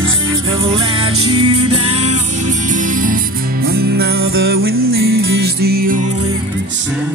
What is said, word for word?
never let you down. Another winner is the only sound.